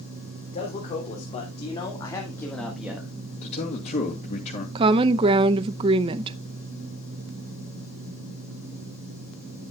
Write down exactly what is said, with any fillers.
It does look hopeless, but do you know, I haven't given up yet. To tell the truth, return. Common ground of agreement.